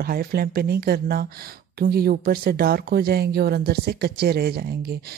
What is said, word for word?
High flame पे नहीं करना, क्योंकि ये ऊपर से डार्क हो जाएंगे और अंदर से कच्चे रह जाएंगे।